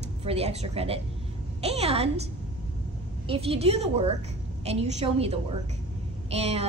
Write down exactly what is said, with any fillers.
for the extra credit. And if you do the work and you show me the work and